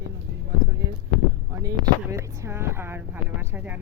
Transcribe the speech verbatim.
নতুন বছরের অনেক শুভেচ্ছা আর ভালোবাসা জানাই।